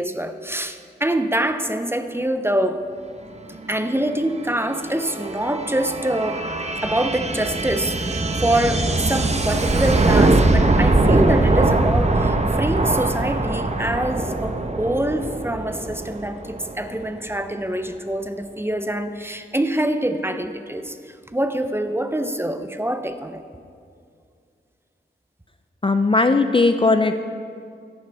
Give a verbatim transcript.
as well. And in that sense, I feel the annihilating caste is not just uh, about the justice for some particular class, but I feel that it is about freeing society as a whole from a system that keeps everyone trapped in the rigid roles and the fears and inherited identities. What you feel? What is uh, your take on it? Um, my take on it